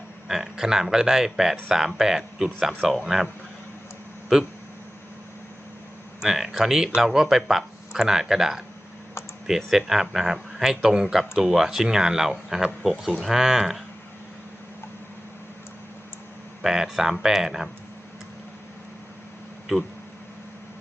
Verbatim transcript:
อ่าขนาดมันก็จะได้แปดสามแปดจุดสามสองนะครับปึ๊บอ่าคราวนี้เราก็ไปปรับขนาดกระดาษเพจเซตอัพนะครับให้ตรงกับตัวชิ้นงานเรานะครับหกศูนย์ห้า แปดสามแปดนะครับจุด